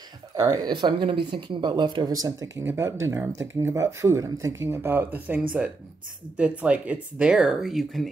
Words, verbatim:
All right, if I'm going to be thinking about leftovers, I'm thinking about dinner. I'm thinking about food. I'm thinking about the things that, that's like, it's there. You can